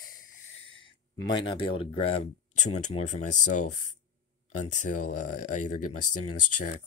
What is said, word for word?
might not be able to grab too much more for myself until uh, I either get my stimulus check